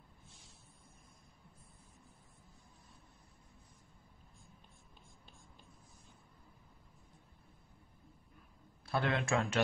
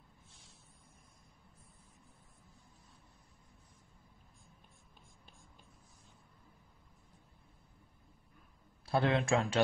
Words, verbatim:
它这边转折